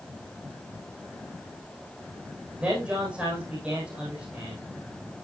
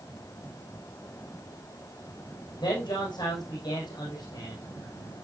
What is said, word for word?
Then John Silence began to understand.